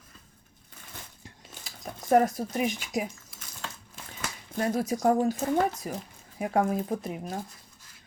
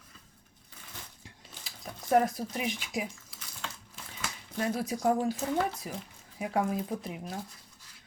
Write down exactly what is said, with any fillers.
Так, зараз тут трішечки знайду цікаву інформацію, яка мені потрібна.